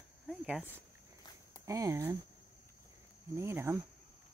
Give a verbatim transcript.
I guess. And you need them.